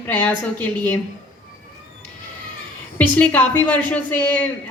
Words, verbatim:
प्रयासों के लिए। पिछले काफ़ी वर्षों से